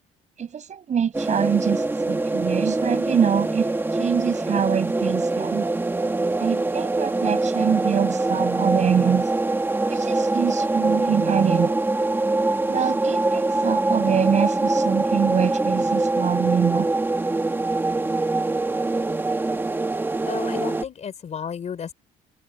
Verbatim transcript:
It doesn't make challenges disappear, but you know, it changes how I face them. I think reflection builds self-awareness, which is useful in any role. Now, do you think self-awareness is something where choices value? Well, I don't think it's valued as